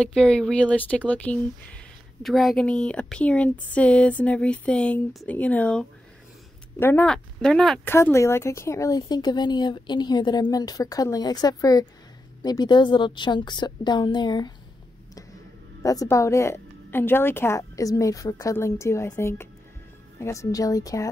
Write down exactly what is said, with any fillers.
like very realistic looking dragony appearances and everything, you know. They're not they're not cuddly. Like, I can't really think of any of in here that are meant for cuddling, except for maybe those little chunks down there. That's about it. And Jellycat is made for cuddling too, I think. I got some Jellycat.